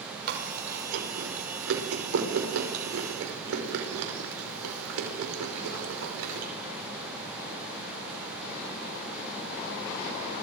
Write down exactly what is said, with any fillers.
(no speech)